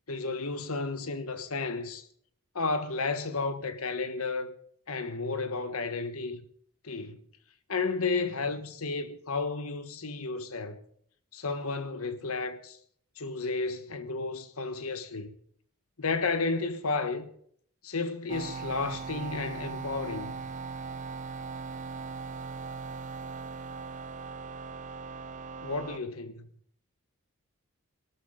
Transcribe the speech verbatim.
resolutions in the sense are less about the calendar and more about identity. And they help shape how you see yourself. Someone who reflects, chooses, and grows consciously. That identify shift is lasting and empowering. What do you think?